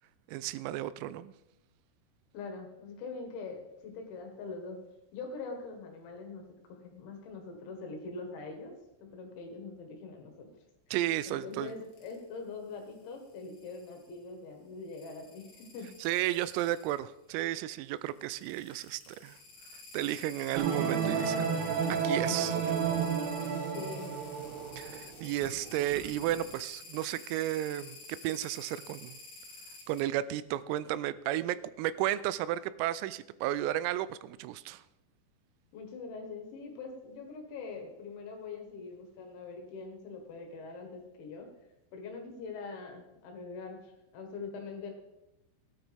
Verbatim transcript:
encima de otro, ¿no? Claro, pues qué bien que sí te quedaste a los dos. Yo creo que los animales nos escogen, más que nosotros elegirlos a ellos, yo creo que ellos nos eligen a nosotros. Sí, soy, estoy, Entonces, estos dos gatitos te eligieron a ti desde antes de llegar a ti. sí, yo estoy de acuerdo. Sí, sí, sí, yo creo que sí, ellos, este, te eligen en algún momento y dicen, aquí es. Sí, Y este, y bueno, pues no sé qué, qué piensas hacer con, con el gatito. Cuéntame, ahí me, cu- me cuentas a ver qué pasa y si te puedo ayudar en algo, pues con mucho gusto. muchas gracias. Sí, pues yo creo que primero voy a seguir buscando a ver quién se lo puede quedar antes que yo, porque no quisiera arriesgar absolutamente